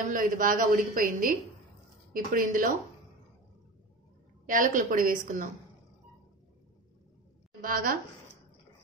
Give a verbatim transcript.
ఇది బాగా ఉడికిపోయింది. ఇప్పుడు ఇందులో యాలకుల పొడి వేసుకుందాం. బాగా